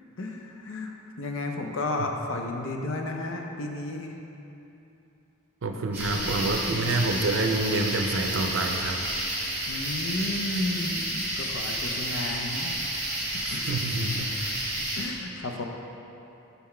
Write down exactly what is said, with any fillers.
ยังไงผมก็ขอยินดีด้วยนะฮะปีนี้ขอบคุณครับหวังว่าคุณแม่ผมจะได้ยิ้มแย้มแจ่มใสต่อไปครับอืมก็ขอให้คุณงานครับผม